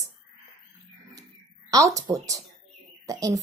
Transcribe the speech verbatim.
Output. The